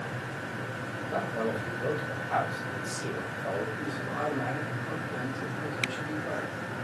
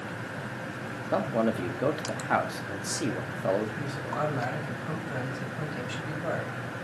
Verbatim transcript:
But one of you go to the house and see what the fellow is. So I ran and broke down his information regarding